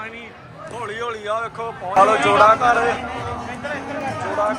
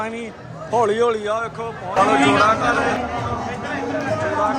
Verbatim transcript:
ਹੌਲੀ ਹੌਲੀ ਆ ਵੇਖੋ ਪਹੁੰਚ ਚਲੋ ਜੋੜਾ ਘਰ ਜੋੜਾ